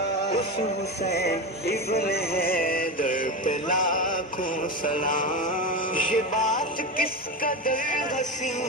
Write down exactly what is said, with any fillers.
हुसैन इब्ने हैदर पे लाखों सलाम। ये बात किस कदर हसीन